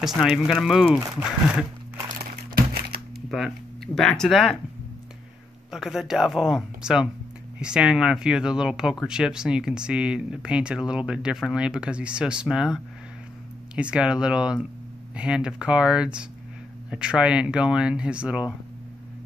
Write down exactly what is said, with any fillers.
It's not even gonna move. But back to that. Look at the devil. So he's standing on a few of the little poker chips, and you can see painted a little bit differently because he's so small. He's got a little hand of cards, a trident going, his little